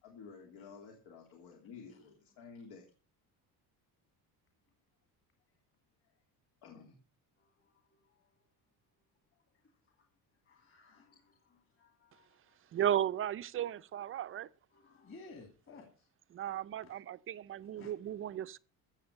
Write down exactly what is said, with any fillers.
I'll be ready to get all that shit out the way immediately, the same day. Yo, Rod, you still in Fly Rock, right? Yeah, facts. Nah, I might. I'm, I think I might move move on your